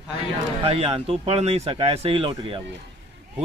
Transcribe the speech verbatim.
खाइयान तो पढ़ नहीं सका, ऐसे ही लौट गया वो।